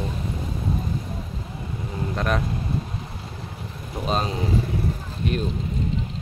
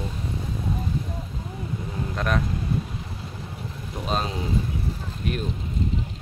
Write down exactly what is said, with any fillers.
Tara, ito ang view